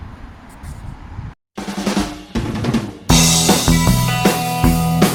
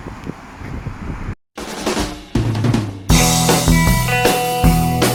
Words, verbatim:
(no speech)